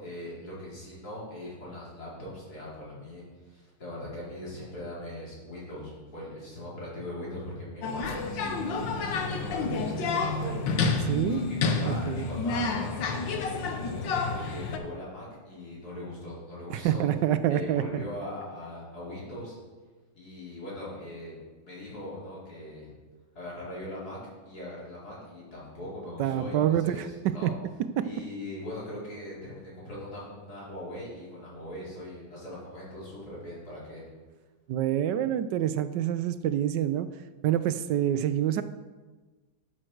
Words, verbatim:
Eh, lo que sí no, eh, con las laptops de Apple, a mí, la verdad que a mí siempre dame es Windows, bueno, el sistema operativo de Windows, porque mi hermano... Sí. Nah, saiki seperti itu. La Mac y no le gustó, no le gustó. eh, volvió a, a, a Windows y bueno, eh, me dijo, ¿no? Que agarrara yo la Mac y agarré la Mac y tampoco me gustó. Tampoco te... no. Y bueno, creo que terminé comprando una, una Huawei y con la Huawei estoy hasta los momentos súper bien para que... Bueno, interesantes esas experiencias, ¿no? Bueno, pues eh, seguimos a